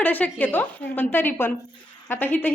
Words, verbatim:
शक्यतो पण तरी पण आता हिथं